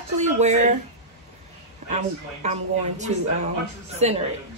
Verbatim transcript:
Where I'm I'm going to um, center it.